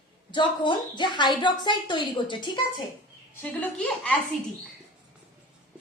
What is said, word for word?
যখন যে হাইড্রোক্সাইড তৈরি করছে, ঠিক আছে, সেগুলো কি অ্যাসিডিক।